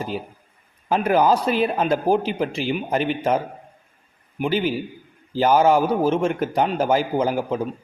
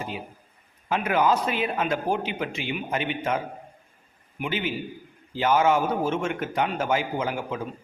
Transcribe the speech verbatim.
ஆசிரியர். அன்று ஆசிரியர் அந்த போட்டி பற்றியும் அறிவித்தார். முடிவில் யாராவது ஒருவருக்குத்தான் இந்த வாய்ப்பு வழங்கப்படும்.